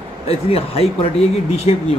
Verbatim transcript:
इतनी high quality है कि डी शेप नहीं